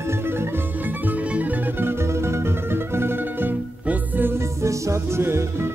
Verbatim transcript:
O selu se šapće